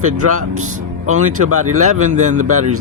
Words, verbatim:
If it drops only to about eleven, then the battery's